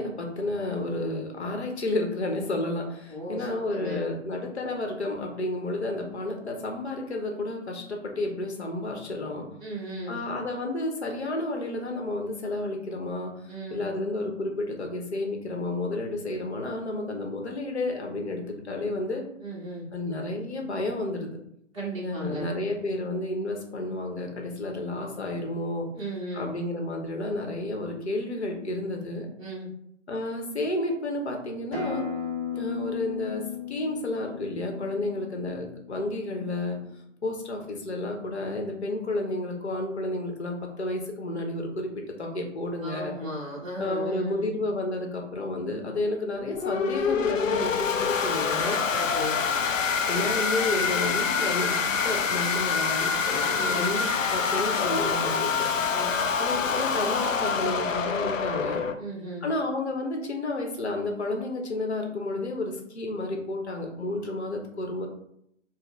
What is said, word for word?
இத பத்தின ஒரு ஆராய்ச்சியில இருக்கிறேன்னே சொல்லலாம். ஓ! ஏன்னா, ஒரு சூப்பருங்க. நடுத்தர வர்க்கம் அப்படிங்கும்பொழுது, அந்த பணத்த சம்பாரிக்கிறத கூட கஷ்டப்பட்டு எப்படியோ சம்பாரிச்சுர்றோம். ம், அ ம். அத வந்து சரியான வழியில தான் நம்ம வந்து செலவழிக்கிறோமா? இல்ல ம். அதுலருந்து ஒரு குறிப்பிட்ட தொகைய சேமிக்கிறோமா? முதலீடு செய்றோமானா, நமக்கு அந்த முதலீடு அப்படின்னு எடுத்துக்கிட்டாலே வந்து ம், ம். அ நெறைய பயம் வந்துடுது. அ கண்டிப்பாங்க. நெறைய பேர் வந்து இன்வெஸ்ட் பண்ணுவாங்க. கடைசில அது லாஸ் ஆயிருமோ? ம், ம். அப்படிங்கிற மாதிரிலாம் நெறைய ஒரு கேள்விகள் இருந்தது. ம். அ சேமிப்புன்னு பார்த்தீங்கன்னா, அ ஒரு இந்த ஸ்கீம்ஸ்லாம் இருக்கு இல்லையா? குழந்தைங்களுக்கு இந்த வங்கிகள்ல, போஸ்ட் ஆஃபீஸ்லலாம் கூட இந்த பெண் குழந்தைங்களுக்கும், ஆண் குழந்தைங்களுக்கெல்லாம் பத்து வயசுக்கு முன்னாடி ஒரு குறிப்பிட்ட தொகைய போடுங்க. ஆமா. அ, அ ஒரு அ. முதிர்வு வந்ததுக்கப்புறம் வந்து அது எனக்கு நெறைய சந்தேகங்களெல்லாம் எனக்கு தோணுச்சுங்க. சரி. ஏன்னா வந்து என்னோட வீட்ல வந்து இப்ப மாமனார் ஆயிட்டு ஒரு ரெண்டு அ பெண் குழந்தைகள் அவங்களுக்கு. அவங்க இப்பதான் கர்நாடகா பள்ளியில சேர்ந்துட்டாங்க. ம்ஹ்ம். ஆனா அவங்க வந்து சின்ன வயசுல அந்த குழந்தைங்க சின்னதா இருக்கும் பொழுதே ஒரு ஸ்கீம் மாரி போட்டாங்க. மூன்று மாதத்துக்கு ஒரு முற